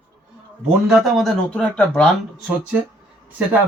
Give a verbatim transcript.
বনগাঁতে আমাদের নতুন একটা ব্র্যান্ড হচ্ছে, সেটা